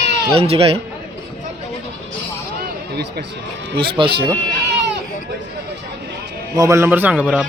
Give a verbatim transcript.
यांची काय वीस पाचशे वीस पाचशे का? मोबाईल नंबर सांगा बरं.